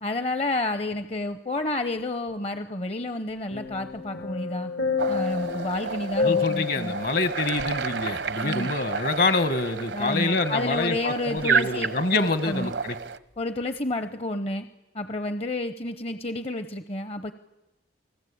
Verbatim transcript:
அதனால அது எனக்கு போனா அது ஏதோ மாரி இருக்கும். வெளியில வந்து நல்லா காத்த பார்க்க முடியுதா? அ நமக்கு பால்கனி தான் ரொம்ப அதுவும் சொல்றீங்க. அந்த புடிக்கும். மலைய தெரியுதுன்றீங்க. அதுவே ரொம்ப அழகான ஒரு இது. ஆமா. காலையில அந்த அதில மலைய ஒரே ஒரு பார்க்கும்போது துளசி ஒரு ரம்யம் வந்து ஆமா. நமக்கு கிடைக்கும். ஒரு துளசி மாடத்துக்கு ஒண்ணு. அப்புறம் வந்து சின்ன சின்ன செடிகள் வச்சிருக்கேன். அப்ப